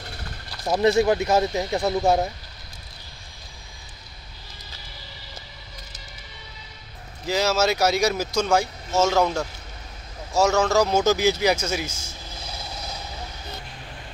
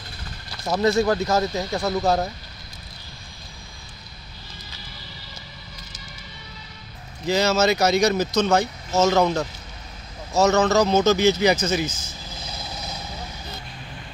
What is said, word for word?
सामने से एक बार दिखा देते हैं कैसा लुक आ रहा है। ये है हमारे कारीगर मिथुन भाई, allrounder allrounder of motto B H P accessories.